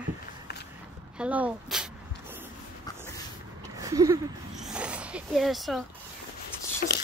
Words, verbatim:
Hello. Yeah, so